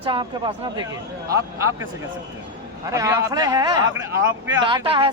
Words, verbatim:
अच्छा आपके पास ना देखिए आप आप कैसे कह सकते हैं? अरे आंकड़े हैं, आंकड़े आपके डाटा है